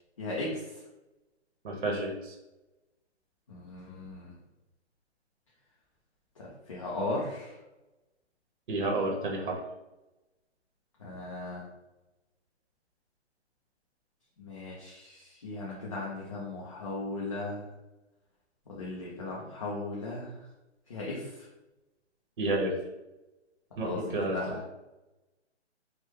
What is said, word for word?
فيها إكس؟ ما فيهاش إكس. مم. طب فيها آر؟ فيها أول تاني حرف. آه. ماشي، فيها أنا كده عندي كام محاولة؟ فاضل لي كده محاولة. فيها إف؟ فيها إف. خلاص المفروض كده. جبتها.